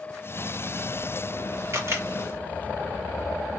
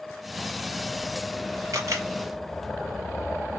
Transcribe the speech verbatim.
(no speech)